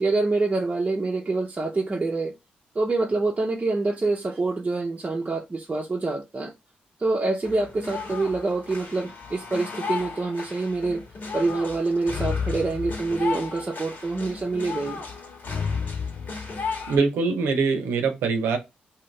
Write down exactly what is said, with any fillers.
कि अगर मेरे घरवाले मेरे केवल साथ ही खड़े रहे, तो भी मतलब होता है ना कि अंदर से सपोर्ट जो है इंसान का आत्मविश्वास वो जागता है। तो ऐसे भी आपके साथ कभी लगा हो कि मतलब इस परिस्थिति में तो हमेशा ही मेरे परिवार वाले मेरे साथ खड़े रहेंगे, तो मुझे उनका सपोर्ट तो हमेशा मिलेगा ही? बिल्कुल, मेरे मेरा परिवार